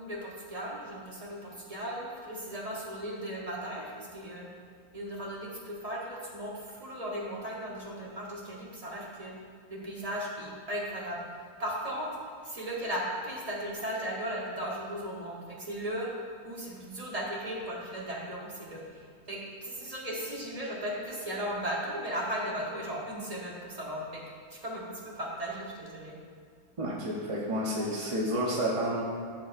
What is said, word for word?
Le Portugal, j'aimerais ça le Portugal, précisément sur l'île de Madère, parce qu'il y a une randonnée que tu peux faire, là, tu montes full dans les montagnes, dans des genres de marches d'escalier, puis ça a l'air que le paysage est incroyable. Par contre, c'est là que la piste d'atterrissage d'avion est la plus dangereuse au monde. C'est là où c'est plus dur d'atterrir pour un pilote d'avion, c'est là. C'est sûr que si j'y vais, je vais peut-être plus y aller en bateau, mais la vague de bateau est genre une semaine pour ça. Je suis comme un petit peu partagée, je te dirais. Ok, fait que moi, c'est dur ça rendre.